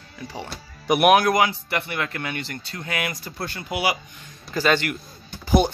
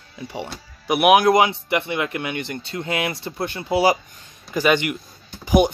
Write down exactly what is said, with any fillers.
and pulling. The longer ones, definitely recommend using two hands to push and pull up, because as you pull it